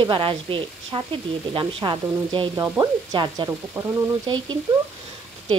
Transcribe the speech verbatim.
এবার আসবে। সাথে দিয়ে দিলাম স্বাদ অনুযায়ী লবণ, যার যার উপকরণ অনুযায়ী কিন্তু